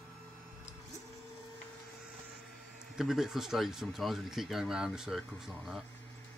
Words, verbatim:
It can be a bit frustrating sometimes when you keep going around in circles like that.